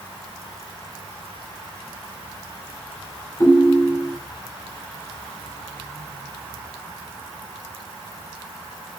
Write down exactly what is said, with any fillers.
(no speech)